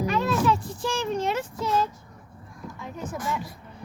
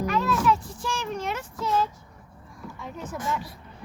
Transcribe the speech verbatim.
Arkadaşlar çiçeğe biniyoruz. Çiçek. Arkadaşlar ben